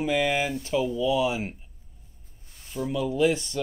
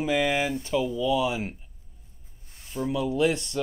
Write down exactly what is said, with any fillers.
Man to one for Melissa.